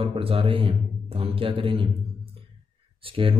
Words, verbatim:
पर जा रहे हैं तो हम क्या करेंगे, स्क्वायर